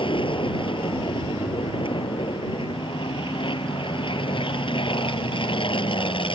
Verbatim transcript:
(no speech)